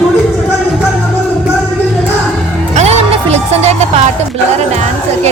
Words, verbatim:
അങ്ങനെ നമ്മുടെ ഫിലിപ്സന്റെ പാട്ടും പിള്ളേരുടെ ഡാൻസും ഒക്കെ